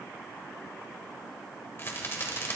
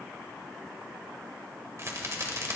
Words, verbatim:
(no speech)